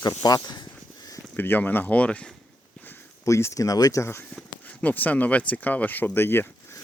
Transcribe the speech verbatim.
Карпат, підйоми на гори, поїздки на витягах. Ну, все нове цікаве, що де є